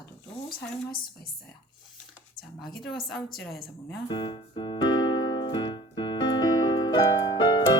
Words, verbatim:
도 사용할 수가 있어요. 자, 마귀들과 싸울지라 해서 보면